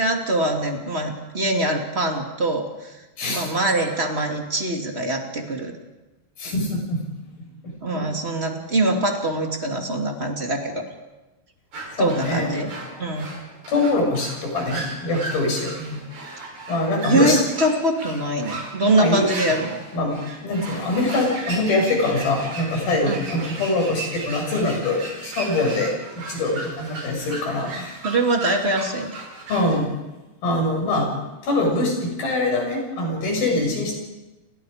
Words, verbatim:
あとはね、まあ、家にあるパンと、まあ、マーレーたまにチーズがやってくる。まあ、そんな、今パッと思いつくのはそんな感じだけど。そうな感じ。うん。トウモロコシとかね、焼くと美味しいよね。まあ、なんか焼いたことないね。どんな感じでやるの？まあ、なんつうの、アメリカ、ほんと安いからさ、なんか最後にトウモロコシ結構夏になるとさんぼんでいちドルとかだったりするから。それはだいぶ安い。うん。あの、まあ、多分いっかいあれだね、あの電子レンジでチンし